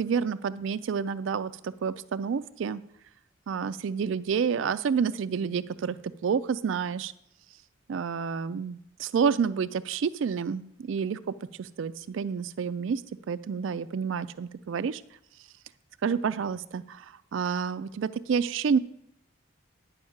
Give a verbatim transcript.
верно подметил, иногда вот в такой обстановке, а, среди людей, особенно среди людей, которых ты плохо знаешь, ам, сложно быть общительным и легко почувствовать себя не на своем месте. Поэтому да, я понимаю, о чем ты говоришь. Скажи, пожалуйста, а у тебя такие ощущения